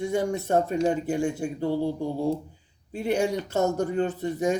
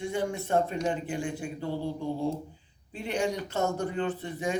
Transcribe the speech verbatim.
Size misafirler gelecek dolu dolu. Biri elini kaldırıyor size.